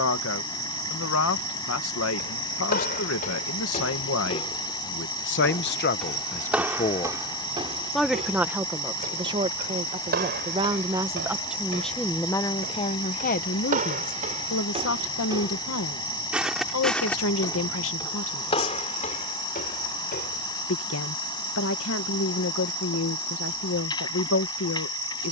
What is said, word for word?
cargo, and the raft thus laden passed the river in the same way, and with the same struggle as before. Margaret could not help a look through the short curled upper lip, the round massive upturned chin, the manner of carrying her head, her movements, full of a soft feminine defiance, always gave strangers the impression of haughtiness. Speak again. But I can't believe in a good for you that I feel, that we both feel,